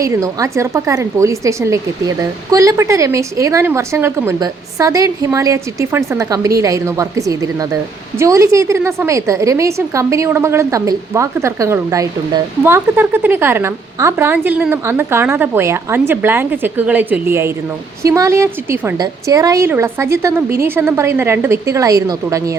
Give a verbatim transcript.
ായിരുന്നു ആ ചെറുപ്പക്കാരൻ പോലീസ് സ്റ്റേഷനിലേക്ക് എത്തിയത്. കൊല്ലപ്പെട്ട രമേശ് ഏതാനും വർഷങ്ങൾക്ക് മുൻപ് സദേൺ ഹിമാലയ ചിട്ടി ഫണ്ട്സ് എന്ന കമ്പനിയിലായിരുന്നു വർക്ക് ചെയ്തിരുന്നത്. ജോലി ചെയ്തിരുന്ന സമയത്ത് രമേശും കമ്പനി ഉടമകളും തമ്മിൽ വാക്കുതർക്കങ്ങൾ ഉണ്ടായിട്ടുണ്ട്. വാക്കുതർക്കത്തിന് കാരണം ആ ബ്രാഞ്ചിൽ നിന്നും അന്ന് കാണാതെ പോയ അഞ്ച് ബ്ലാങ്ക് ചെക്കുകളെ ചൊല്ലിയായിരുന്നു. ഹിമാലയ ചിട്ടി ഫണ്ട് ചേറായിലുള്ള സജിത്ത് എന്നും ബിനീഷ് എന്നും പറയുന്ന രണ്ട് വ്യക്തികളായിരുന്നു തുടങ്ങിയത്.